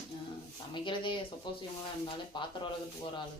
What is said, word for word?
சமைக்கிறதே suppose இவங்களாம் இருந்தாலே பாத்திரம் வளர்க்குறதுக்கு ஒரு ஆள்,